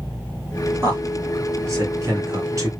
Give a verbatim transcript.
Ah, said Kennicott to